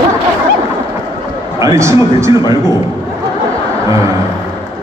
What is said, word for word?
아니, 침을 뱉지는 말고. 에.